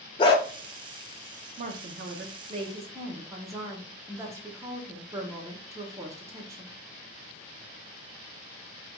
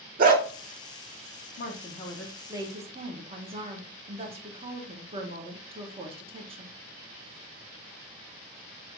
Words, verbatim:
Marston, however, laid his hand upon his arm, and thus recalled him for a moment to a forced attention.